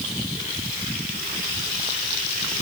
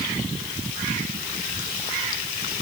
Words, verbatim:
(no speech)